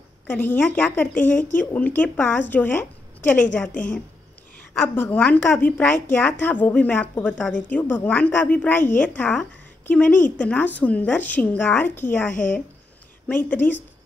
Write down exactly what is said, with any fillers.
कन्हैया क्या करते हैं कि उनके पास जो है चले जाते हैं। अब भगवान का अभिप्राय क्या था वो भी मैं आपको बता देती हूँ। भगवान का अभिप्राय ये था कि मैंने इतना सुंदर श्रृंगार किया है, मैं इतनी